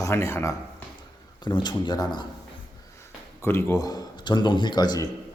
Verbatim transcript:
안에 하나, 그러면 총 열하나, 그리고 전동 힐까지